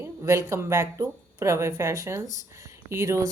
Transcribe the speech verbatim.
Welcome back to ప్రవే fashions. ఈరోజు